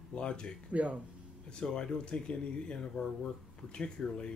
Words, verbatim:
logic. Yeah. So I don't think any end of our work particularly